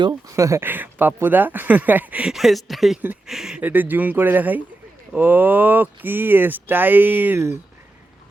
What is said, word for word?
পাপ্পুদা style একটু zoom করে দেখাই। ও কি স্টাইল,